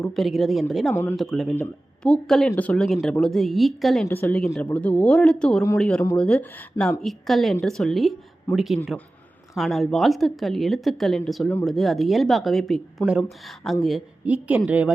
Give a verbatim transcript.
உருப்பெறுகிறது என்பதை நாம் உணர்ந்து கொள்ள வேண்டும். பூக்கள் என்று சொல்லுகின்ற பொழுது, ஈக்கள் என்று சொல்லுகின்ற பொழுது, ஓரெழுத்து ஒரு மொழி வரும் பொழுது நாம் இக்கள் என்று சொல்லி முடிக்கின்றோம். ஆனால் வாழ்த்துக்கள், எழுத்துக்கள் என்று சொல்லும் பொழுது அது இயல்பாகவே புணரும். அங்கு இக் என்ற